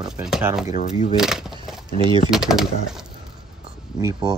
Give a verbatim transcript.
up in the channel, get a review of it. In the near future, we got Meatball